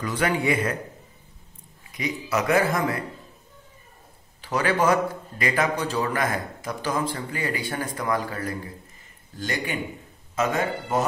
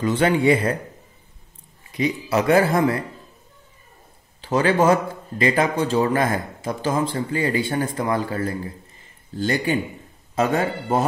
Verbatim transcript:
conclusion ये है कि अगर हमें थोड़े बहुत डेटा को जोड़ना है तब तो हम सिंपली एडिशन इस्तेमाल कर लेंगे, लेकिन अगर बहुत